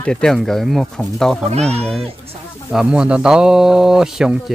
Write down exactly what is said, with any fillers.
để tiếng cái mua khổng đau thằng này à mua nó đau xong